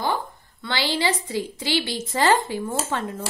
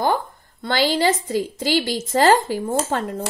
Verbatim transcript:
minus three. three beads remove பண்ணனும்.